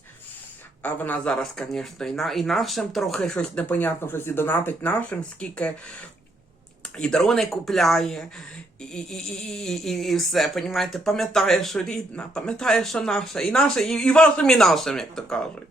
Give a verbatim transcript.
А вона зараз, звісно, і, на, і нашим трохи щось непонятно, щось і донатить нашим, скільки і дрони купляє, і, і, і, і, і, і все, понімаєте, пам'ятає, що рідна, пам'ятає, що наша, і наша, і, і вашим, і нашим, як то кажуть.